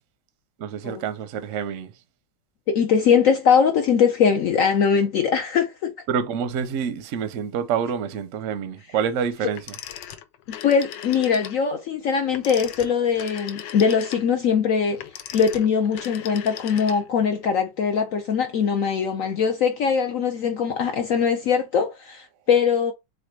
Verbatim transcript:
No sé si Oh. alcanzo a ser Géminis. ¿Y te sientes Tauro o te sientes Géminis? Ah, no, mentira. Pero ¿cómo sé si, si me siento Tauro o me siento Géminis? ¿Cuál es la diferencia? Pues mira, yo sinceramente esto lo de, de los signos siempre lo he tenido mucho en cuenta como con el carácter de la persona y no me ha ido mal. Yo sé que hay algunos que dicen como, ah, eso no es cierto, pero